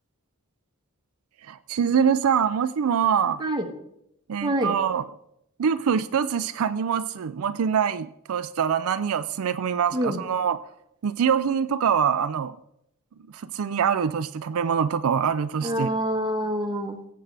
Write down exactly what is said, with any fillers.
千鶴さん、もしも、はい。えっはい。と、ループ一つしか荷物持てないとしたら何を詰め込みますか？そうん。の、日用品とかは、あの、普通にあるとして、食べ物とかはあるとあして。あ。